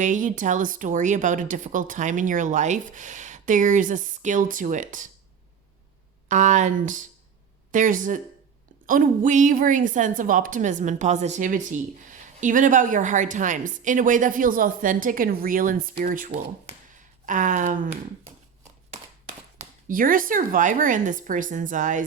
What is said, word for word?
way you tell a story about a difficult time in your life, there's a skill to it. And there's an unwavering sense of optimism and positivity, even about your hard times, in a way that feels authentic and real and spiritual. Um, you're a survivor in this person's eyes.